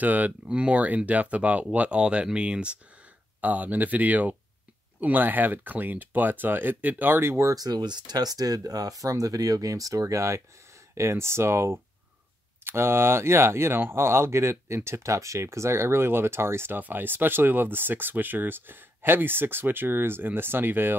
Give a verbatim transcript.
to more in depth about what all that means um, in a video when I have it cleaned. But uh, it, it already works. It was tested uh, from the Video Game Store guy. And so, uh, yeah, you know, I'll, I'll get it in tip-top shape because I, I really love Atari stuff. I especially love the six switchers, heavy six switchers, and the Sunnyvale.